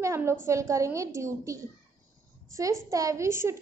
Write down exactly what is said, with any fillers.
में हम लोग फिल करेंगे ड्यूटी। फिफ्थ है वी शुड